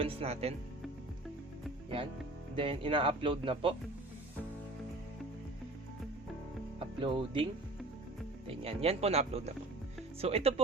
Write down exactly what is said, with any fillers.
natin. Yan. Then, ina-upload na po. Uploading. Then, yan. Yan po, na-upload na po. So, ito po